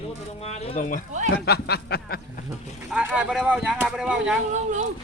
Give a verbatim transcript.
ตรงมาตรงมาไอ้ไอ้ไม่ได้ว่าอย่างไอ้ไม่ได้ว่าอย่าง